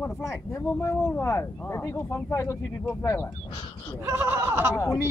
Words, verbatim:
want to fly? Never mind, what? Oh. I think go fun fly, so three people fly, what? Yeah. Only